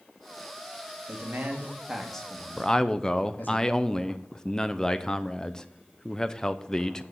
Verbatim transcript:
For I will go, I only, with none of thy comrades, who have helped thee to